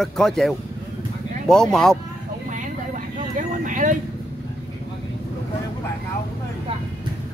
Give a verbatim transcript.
Khó chịu. Bốn một. Mẹ đi.